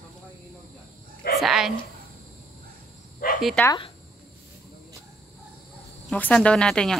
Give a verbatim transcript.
Saan? Dito? Buksan daw natin yung